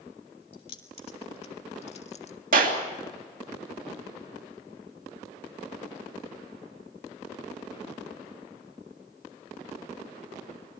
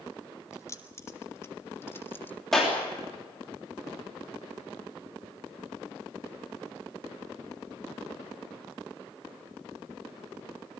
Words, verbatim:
(no speech)